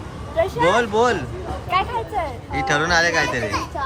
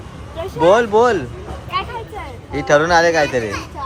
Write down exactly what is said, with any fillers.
बोल बोल काय खायचं? हे ठरवून आले काहीतरी.